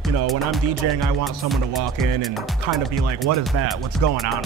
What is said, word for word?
You know, when I'm DJing, I want someone to walk in and kind of be like, what is that? What's going on?